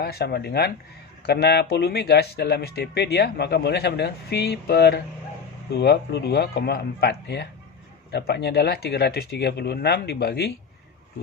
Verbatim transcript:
sama dengan, karena volume gas dalam S T P dia, maka molnya sama dengan V per dua puluh dua koma empat ya. Dapatnya adalah tiga ratus tiga puluh enam dibagi